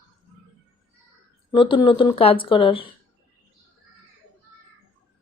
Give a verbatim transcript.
নতুন নতুন কাজ করার।